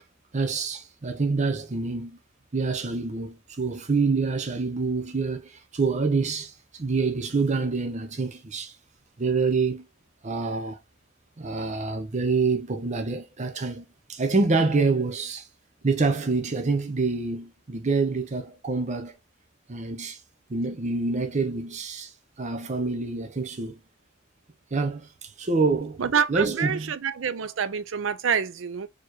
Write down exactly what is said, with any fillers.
That's I think that's the name, Leah Sharibu. So free Leah Sharibu, fear. So all this the the slogan then I think is very very uh uh very popular there that time. I think that girl was later freed. I think the the girl later come back and reuni- reunited with her family. I think so. Yeah. So But I'm, I'm let's very sure that girl must have been traumatized, you know.